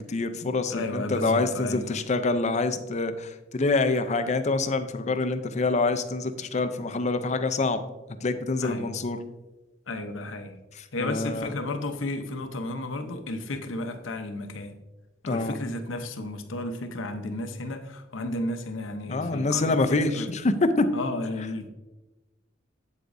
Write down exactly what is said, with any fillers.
كتير فرص ان ايوه انت لو عايز بالظبط تنزل ايوه. تشتغل، لو عايز ت- تلاقي اي حاجه. يعني انت مثلا في القريه اللي انت فيها لو عايز تنزل تشتغل في محل ولا في حاجه صعب، هتلاقيك بتنزل ايوه المنصور. ايوه ده حقيقي. ف هي بس الفكره برضو في في نقطه مهمه برضو، الفكر بقى بتاع المكان، او الفكر اه ذات نفسه، مستوى الفكر عند الناس هنا وعند الناس هنا. يعني اه في الناس هنا القريه في فكر. مفيش. اه